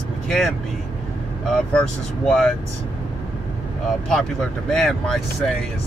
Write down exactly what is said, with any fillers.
we can be, uh, versus what uh, popular demand might say is